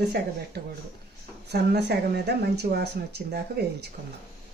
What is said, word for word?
సెగ పెట్టకూడదు. సన్న సెగ మీద మంచి వాసన వచ్చిందాక వేయించుకుందాం.